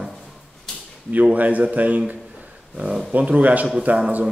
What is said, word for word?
jó helyzeteink, pontrúgások után azon